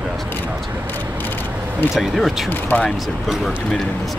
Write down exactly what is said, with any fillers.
Let me tell you, there are two crimes that were committed in this